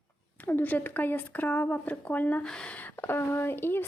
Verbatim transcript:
Дуже така яскрава, прикольна. І